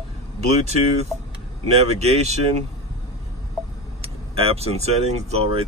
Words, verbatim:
Bluetooth, navigation, apps and settings, it's all right